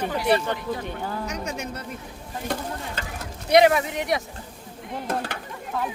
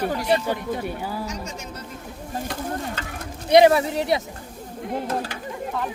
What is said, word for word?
এরে ভাবি রেডি আছে বল বল